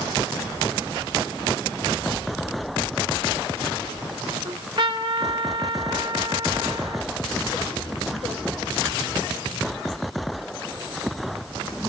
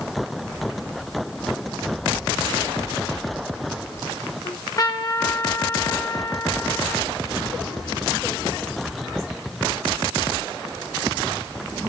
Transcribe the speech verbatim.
(no speech)